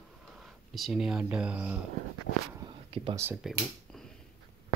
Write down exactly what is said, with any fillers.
Di sini ada kipas C P U.